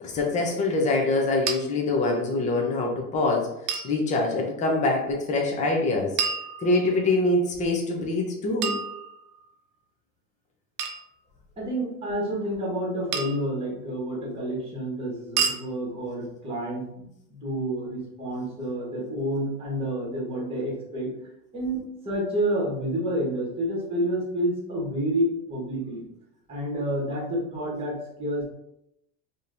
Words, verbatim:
Successful designers are usually the ones who learn how to pause, recharge, and come back with fresh ideas. Creativity needs space to breathe too. I think I also think about the failure, like uh, what a collection does work or clients do response uh, their own and uh, they, what they expect. In such a visible industry, just failures feels uh, very publicly, and uh, that's the thought that scares